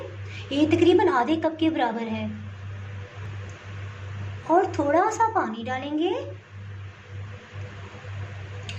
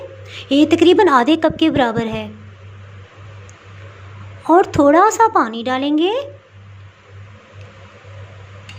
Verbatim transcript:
ये तकरीबन आधे कप के बराबर है। और थोड़ा सा पानी डालेंगे